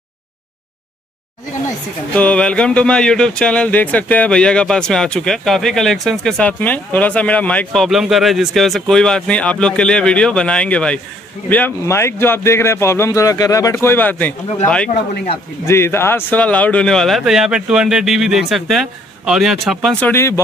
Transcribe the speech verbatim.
तो welcome to my YouTube channel. देख सकते हैं भैया का पास में आ चुका है काफी कलेक्शंस के साथ में। थोड़ा सा मेरा माइक प्रॉब्लम कर रहा है जिसकी वजह से कोई बात नहीं, आप लोग के लिए वीडियो बनाएंगे भाई। भैया माइक जो आप देख रहे हैं प्रॉब्लम थोड़ा कर रहा है बट कोई बात नहीं, माइक जी तो आज थोड़ा लाउड होने वाला है। तो यहाँ पे टू हंड्रेड डी भी देख सकते हैं और यहाँ छप्पन सौ डी